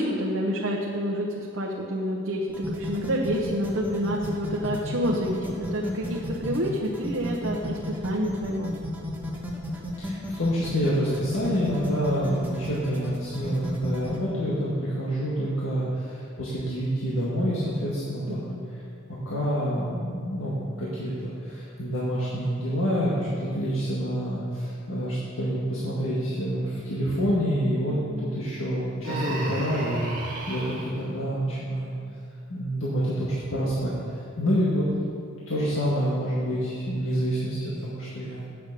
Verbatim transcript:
Когда мешают тебе ложиться спать вот именно в десять. Ты говоришь, иногда в десять, иногда в двенадцать. Вот это от чего зависит? Это от каких-то привычек или это от расписания твоего? В том числе и от расписания. Иногда вечерняя смена, когда я работаю, я прихожу только после девяти домой, и, соответственно, там, пока ну, какие-то домашние дела, что-то отвлечься на э, что-нибудь посмотреть в телефоне, и вот тут еще час я тогда начинаю думать о том, что пора спать. Ну и вот то же самое может быть вне зависимости от того, что я